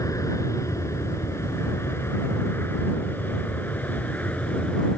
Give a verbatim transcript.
(no speech)